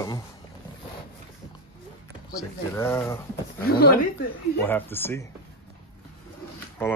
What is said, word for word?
Check it out. What is it? We'll have to see. Hold on.